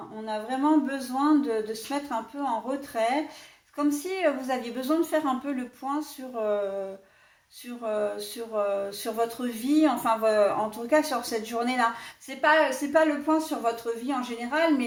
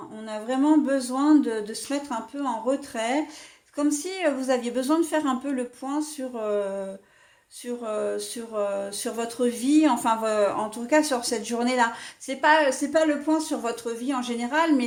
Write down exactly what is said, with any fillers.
On a vraiment besoin de, de se mettre un peu en retrait, comme si vous aviez besoin de faire un peu le point sur, euh, sur, euh, sur, euh, sur votre vie, enfin euh, en tout cas sur cette journée-là. C'est pas, c'est pas le point sur votre vie en général, mais